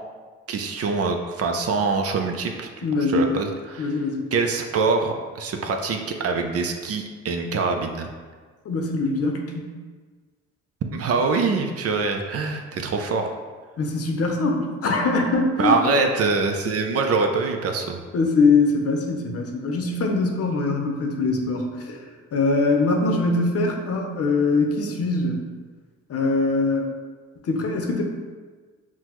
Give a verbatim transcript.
Question, euh, enfin sans choix multiple, du coup je te la Vas-y, pose. vas-y, vas-y. Quel sport se pratique avec des skis et une carabine? Ah bah c'est le biathlon. Bah oui, purée, t'es trop fort. Mais c'est super simple. Mais arrête, euh, c'est moi je l'aurais pas eu perso. C'est c'est facile, c'est facile. Moi, je suis fan de sport, je regarde à peu près tous les sports. Euh, maintenant, je vais te faire un euh, qui suis-je? Euh, T'es prêt? Est-ce que t'es